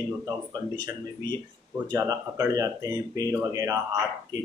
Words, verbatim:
होता है उस कंडीशन में भी वो ज़्यादा अकड़ जाते हैं, पैर वगैरह हाथ के